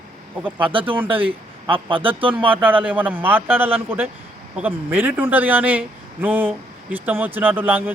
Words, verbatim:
ఒక పద్ధతి ఉంటుంది, ఆ పద్ధతితో మాట్లాడాలి. ఏమన్నా మాట్లాడాలనుకుంటే ఒక మెరిట్ ఉంటుంది, కానీ నువ్వు ఇష్టం వచ్చినట్టు లాంగ్వేజ్